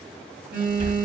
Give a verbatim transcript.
(no speech)